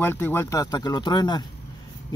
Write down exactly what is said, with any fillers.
vuelta y vuelta hasta que lo truenan.